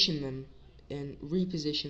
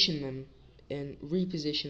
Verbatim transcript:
them and reposition